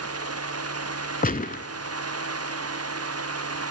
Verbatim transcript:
(no speech)